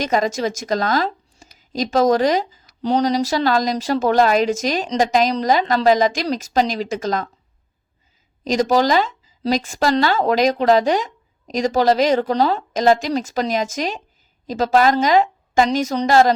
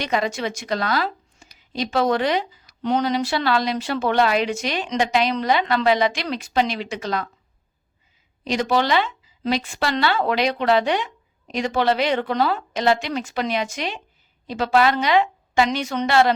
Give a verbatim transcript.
கரைச்சி வச்சுக்கலாம். இப்போ ஒரு மூணு நிமிஷம் நாலு நிமிஷம் போல் ஆயிடுச்சு. இந்த டைமில் நம்ம எல்லாத்தையும் மிக்ஸ் பண்ணி விட்டுக்கலாம். இது போல் மிக்ஸ் பண்ணால் உடையக்கூடாது, இது போலவே இருக்கணும். எல்லாத்தையும் மிக்ஸ் பண்ணியாச்சு. இப்போ பாருங்கள், தண்ணி சுண்ட ஆரம்பி